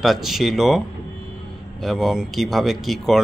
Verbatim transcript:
ছিল এবং কিভাবে কি করে